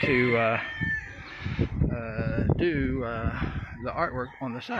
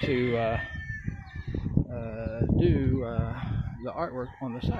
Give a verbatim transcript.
to uh, uh, do uh, the artwork on the side.